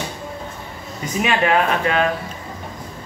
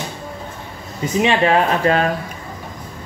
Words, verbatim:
Di sini ada ada